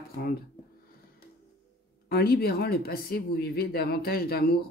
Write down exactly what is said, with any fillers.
apprendre. En libérant le passé, vous vivez davantage d'amour